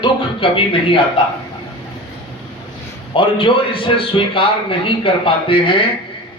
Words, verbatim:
दुख कभी नहीं आता, और जो इसे स्वीकार नहीं कर पाते हैं